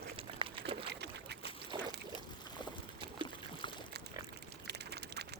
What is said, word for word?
(no speech)